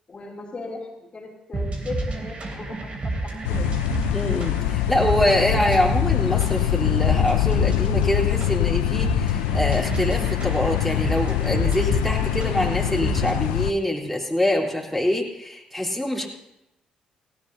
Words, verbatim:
والمسارح كانت بداية عمليات الحكومة تفتح كده. إمم. لأ هو يعني عمومًا مصر في العصور القديمة كده تحسّي إن في آآ اختلاف في الطبقات، يعني لو نزلتِ تحت كده مع الناس الشعبيين اللي في الأسواق ومش عارفة إيه، تحسّيهم مش